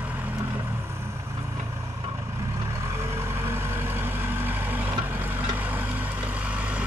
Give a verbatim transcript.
(no speech)